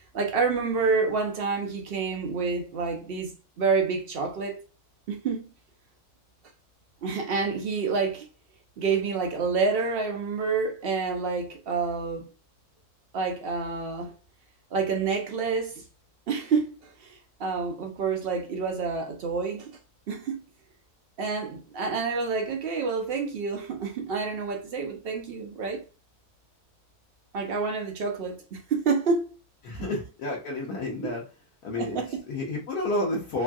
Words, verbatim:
Like I remember one time he came with like this very big chocolate, and he like gave me like a letter. I remember, and like uh like uh like a necklace. Um, of course, like it was a, a toy, and and I was like, okay, well, thank you. I don't know what to say, but thank you, right? Like I wanted the chocolate. Yeah, I can imagine that. I mean, it's, he, he put a lot of effort